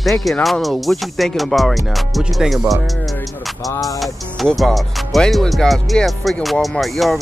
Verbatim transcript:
thinking. I don't know what you thinking about right now. What you thinking about? Sure, you know the vibe. What vibes? But anyways, guys, we at freaking Walmart. You already